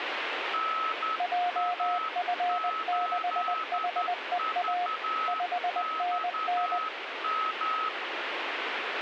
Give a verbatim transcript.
(no speech)